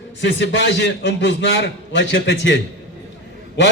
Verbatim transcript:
Sesibaji în buzunar la cetățeni.